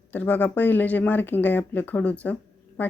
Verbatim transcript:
तर बघा पहिलं जे मार्किंग आहे आपलं खडूचं